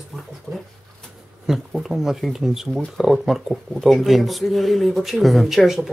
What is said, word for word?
Морковку, да? Куда он нафиг денется? Будет хавать морковку, куда он денется? Я в последнее время вообще не замечаю, что